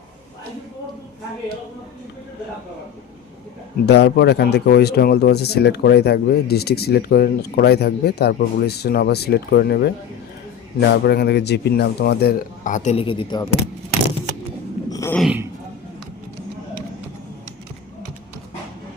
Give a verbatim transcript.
দেওয়ার পর এখান থেকে ওয়েস্ট বেঙ্গল তোমার সিলেক্ট করাই থাকবে, ডিস্ট্রিক্ট সিলেক্ট করে করাই থাকবে। তারপর পুলিশ স্টেশন আবার সিলেক্ট করে নেবে। নেওয়ার পর এখান থেকে জিপির নাম তোমাদের হাতে লিখে দিতে হবে।